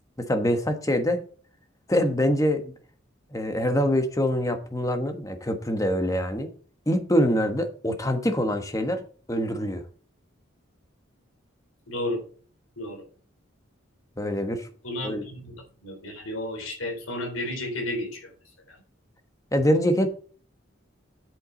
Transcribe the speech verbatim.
Mesela Behzat Ç'de ve bence e, Erdal Beşçioğlu'nun yapımlarının, e, Köprü de öyle yani. İlk bölümlerde otantik olan şeyler öldürülüyor. Doğru. Doğru. Böyle bir Buna böyle- yani o işte sonra deri cekete geçiyor mesela. Ya Deri Ceket